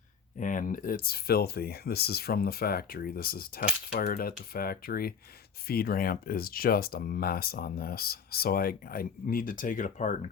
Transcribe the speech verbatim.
and it's filthy. This is from the factory. This is test fired at the factory. Feed ramp is just a mess on this. So I, I need to take it apart and